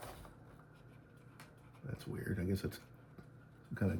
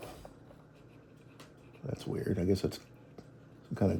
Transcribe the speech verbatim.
That's weird. I guess it's some kind of